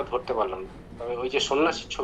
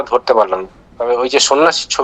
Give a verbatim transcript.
ধরতে পারলাম। তবে ওই যে সন্ন্যাসী